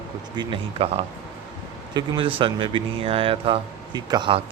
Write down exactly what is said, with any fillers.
कुछ भी नहीं कहा, क्योंकि मुझे समझ में भी नहीं आया था कि कहा